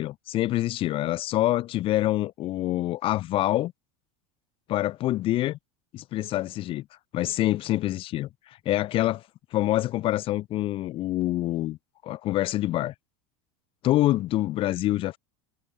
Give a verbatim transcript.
sempre existiram. Elas só tiveram o aval para poder expressar desse jeito, mas sempre, sempre existiram. É aquela famosa comparação com o, a conversa de bar. Todo o Brasil já